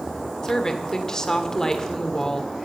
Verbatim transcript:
Servant clicked soft light from the wall.